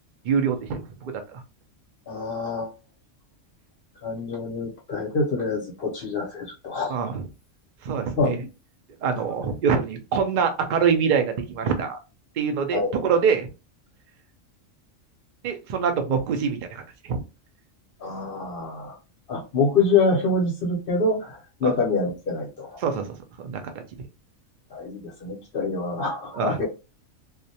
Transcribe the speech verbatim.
有料ってしてます、僕だったら。ああ。官僚に訴えて、とりあえずポチらせると。ああ、そうですね。あの、要するに、こんな明るい未来ができましたっていうので、ところで、で、その後、目次みたいな形で。ああ。あ、目次は表示するけど、中身は見つけないと。そうそうそうそう、そんな形で。あ、いいですね、期待は。